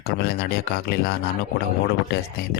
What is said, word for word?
ಕಡಿಮೆ ನಡೆಯೋಕ್ಕಾಗಲಿಲ್ಲ. ನಾನು ಕೂಡ ಓಡಿಬಿಟ್ಟೆ ಸ್ನೇಹಿತರೆ.